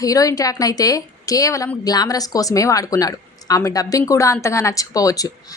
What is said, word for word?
Heroine ట్రాక్నైతే కేవలం glamorous కోసమే వాడుకున్నాడు. ఆమె డబ్బింగ్ కూడా అంతగా నచ్చకపోవచ్చు.